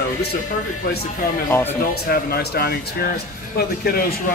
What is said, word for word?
So this is a perfect place to come and awesome. Adults have a nice dining experience. Let the kiddos run